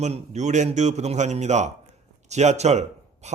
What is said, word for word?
뉴랜드 부동산입니다. 지하철